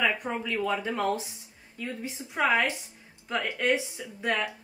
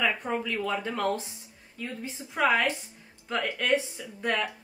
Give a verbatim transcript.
I probably wore the most. You'd be surprised, but it is the